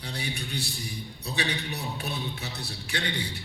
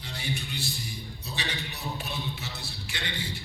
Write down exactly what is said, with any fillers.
and I introduced the Organic Law Political Parties and Candidates.